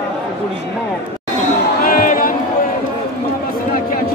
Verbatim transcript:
Simbolismo.